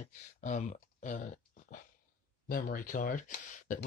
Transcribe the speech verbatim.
um, uh, memory card that